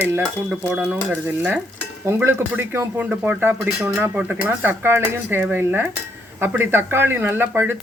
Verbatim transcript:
இல்லை, பூண்டு போடணுங்கிறது இல்லை. உங்களுக்கு பிடிக்கும் பூண்டு போட்டால் பிடிக்கும்னா போட்டுக்கலாம். தக்காளியும் தேவையில்லை. அப்படி தக்காளி நல்லா பழுத்து